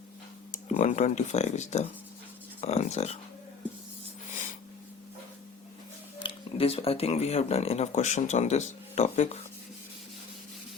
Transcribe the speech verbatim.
one twenty-five is the answer. This, I think we have done enough questions on this topic.